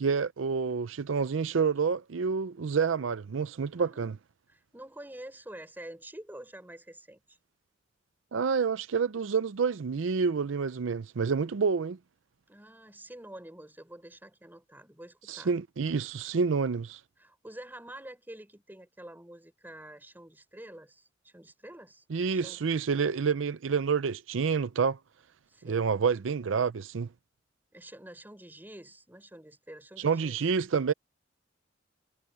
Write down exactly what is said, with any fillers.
que é o Chitãozinho Chororó e o, o Zé Ramalho. Nossa, muito bacana. Não conheço essa. É antiga ou já mais recente? Ah, eu acho que ela é dos anos dois mil ali, mais ou menos. Mas é muito boa, hein? Ah, Sinônimos. Eu vou deixar aqui anotado. Vou escutar. Sim, isso, Sinônimos. O Zé Ramalho é aquele que tem aquela música Chão de Estrelas? Chão de Estrelas? Isso, isso. Ele, é- ele, é meio, ele é nordestino e tal. É Sim. uma voz bem grave, assim. É chão, não, é chão de giz, não é chão de estrelas, chão de Chão de giz. Giz também.